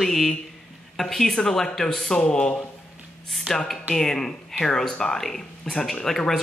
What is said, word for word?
a piece of Alecto's soul stuck in Harrow's body, essentially, like a resurrection.